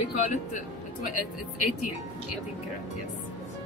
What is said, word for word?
We call it, uh, it's eighteen, eighteen karat, yes.